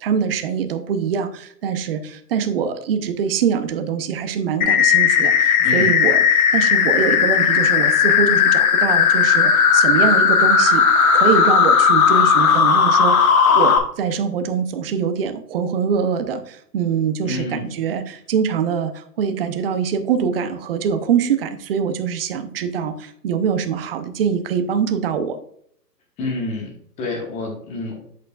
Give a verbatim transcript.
他们的神也都不一样，但是但是我一直对信仰这个东西还是蛮感兴趣的，所以我但是我有一个问题，就是我似乎就是找不到就是什么样的一个东西可以让我去追寻，可能就是说我在生活中总是有点浑浑噩噩的，嗯，就是感觉经常的会感觉到一些孤独感和这个空虚感，所以我就是想知道有没有什么好的建议可以帮助到我。嗯，对，我嗯